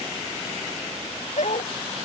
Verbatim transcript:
(no speech)